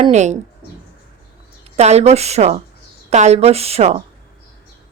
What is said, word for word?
নেই। তালবস্য, তালবস্য।